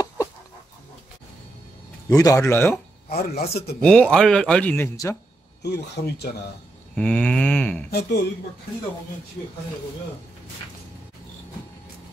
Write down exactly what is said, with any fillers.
여기다 알을 낳아요? 알을 낳았었던 거. 어? 알, 알이 있네 진짜? 여기도 가루 있잖아. 음. 그냥 또 여기 막 다니다 보면, 집에 다니다 보면